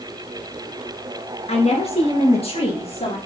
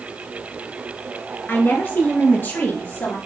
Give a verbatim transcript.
I never see him in the trees, so